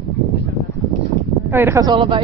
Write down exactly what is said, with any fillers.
Oh ja, dan gaan ze allebei.